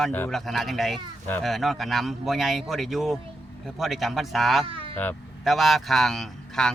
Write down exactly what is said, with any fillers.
นอนอยู่ลักษณะจังใดเออนอนกับน้ำบ่ใหญ่พ่อได้อยู่พ่อได้จำพรรษาแต่ว่าข้างข้าง